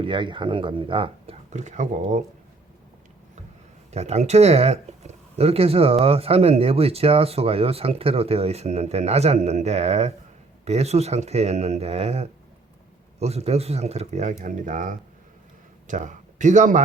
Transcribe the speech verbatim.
이야기하는 겁니다. 자, 그렇게 하고, 자, 당초에 이렇게 해서 사면 내부의 지하수가 이 상태로 되어 있었는데, 낮았는데, 배수 상태였는데, 여기서 배수 상태라고 이야기합니다. 자, 비가 많이